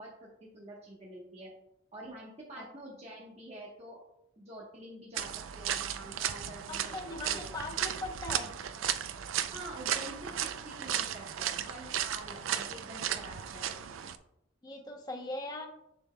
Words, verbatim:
बहुत सस्ती सुंदर चीजें मिलती है। और यहाँ से पास में उज्जैन भी है, तो ज्योतिर्लिंग भी जा सकते हो। यहाँ से पास में पड़ता है। हाँ, उज्जैन से सिक्सटी किलोमीटर। ये तो सही है यार।